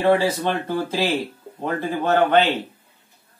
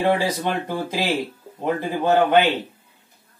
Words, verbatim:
zero decimal two three one to the power of y